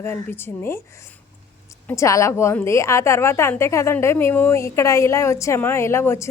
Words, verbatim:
అనిపించింది, చాలా బాగుంది. ఆ తర్వాత అంతే కదండి, మేము ఇక్కడ ఇలా వచ్చామా, ఇలా వచ్చి